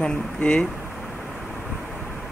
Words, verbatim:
A